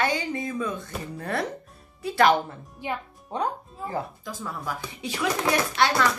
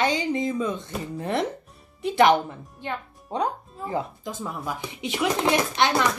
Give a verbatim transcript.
Teilnehmerinnen die Daumen. Ja. Oder? Ja. Ja, das machen wir. Ich rüttel jetzt einmal